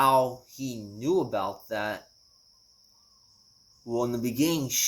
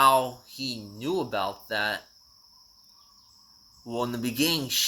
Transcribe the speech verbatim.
how he knew about that. Well, in the beginning,